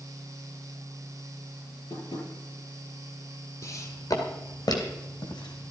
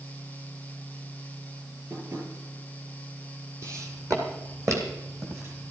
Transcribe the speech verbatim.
(no speech)